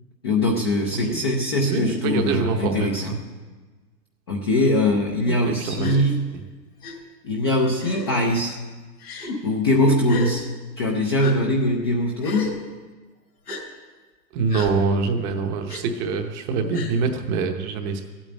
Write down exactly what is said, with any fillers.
Et donc, c'est c'est c'est c'est ce que Oui, je tu peux lire trouve, des heu, journaux formels. intéressant. OK, heu, il y a Oui, c'est vrai. aussi il y a aussi Ice ou Game of Thrones. Tu as déjà regardé Ga Game of Thrones? Non, jamais, non. Je sais que je ferais bien de m'y mettre, mais j'ai jamais essayé.